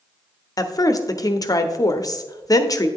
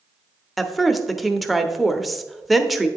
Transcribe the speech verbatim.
At first the king tried force, then treaty.